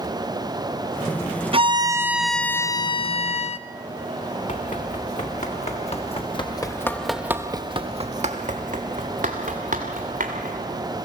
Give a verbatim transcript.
(no speech)